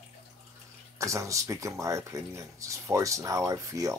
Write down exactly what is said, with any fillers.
Because I'm speaking my opinion, just voicing how I feel.